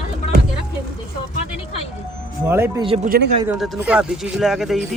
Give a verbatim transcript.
ਬਣਾ ਕੇ ਰੱਖੇ ਹੁੰਦੇ, ਸ਼ੌਪਾਂ ਤੇ ਨਹੀਂ ਖਾਈਦੇ ਵਾਲੇ ਪੀਜੇ ਪੂਜੇ ਨਹੀਂ ਖਾਈਦੇ ਹੁੰਦੇ, ਤੈਨੂੰ ਘਰ ਦੀ ਚੀਜ਼ ਲੈ ਕੇ ਦੇਈ ਦੀ।